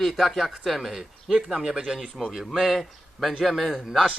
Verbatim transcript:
I tak jak chcemy. Nikt nam nie będzie nic mówił. My będziemy nasz